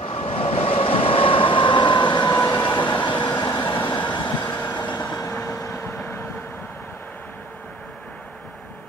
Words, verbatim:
(no speech)